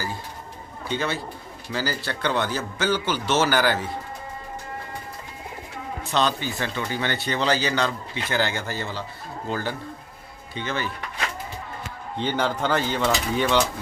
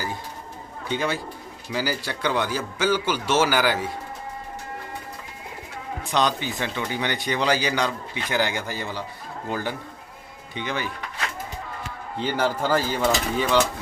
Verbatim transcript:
जी। ठीक है भाई, मैंने चेक करवा दिया, बिल्कुल दो नर है भी, सात पीस है टोटी। मैंने छः वाला, ये नर पीछे रह गया था, ये वाला गोल्डन। ठीक है भाई, ये नर था ना, ये वाला ये वाला